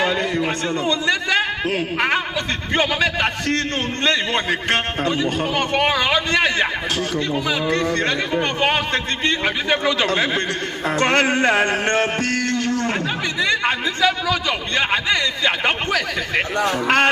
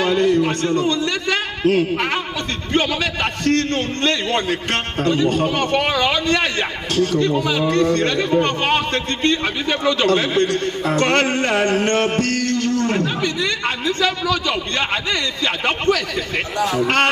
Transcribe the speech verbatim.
nínú ilé tẹ́ ó sì bí ọmọ mẹ́ta sí inú ilé ìwọ nìkan ó ní kó máa fọwọ́ ràn ọ́ ní àyà kí kó máa kí ìsì rẹ kí kó máa fọwọ́ ṣe ti bí àbí ṣe flowjob rẹ gbé ni. kọ́lá nàbí. ànábì ní àníṣe flowjob yẹ àdéhìí ti àdọ́kù ẹ̀ṣẹ̀ṣẹ̀.